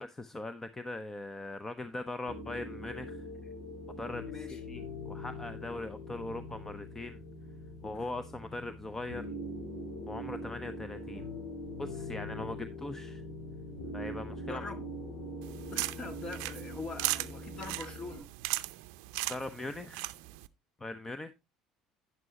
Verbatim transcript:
بس السؤال ده كده، آه، الراجل ده درب بايرن ميونخ ودرب ماشي. السيتي وحقق دوري أبطال أوروبا مرتين، وهو أصلا مدرب صغير وعمره ثمانية وثلاثين. بص يعني لو ما جبتوش فهيبقى مشكلة. درب ده هو هو اكيد درب برشلونة. درب ميونخ، بايرن ميونخ.